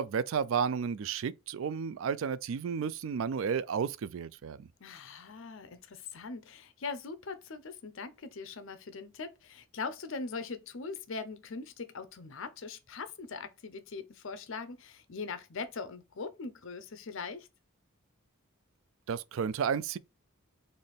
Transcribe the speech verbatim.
Wetterwarnungen geschickt, um Alternativen müssen manuell ausgewählt werden. Aha, interessant. Ja, super zu wissen. Danke dir schon mal für den Tipp. Glaubst du denn, solche Tools werden künftig automatisch passende Aktivitäten vorschlagen, je nach Wetter und Gruppengröße vielleicht? Das könnte ein Ziel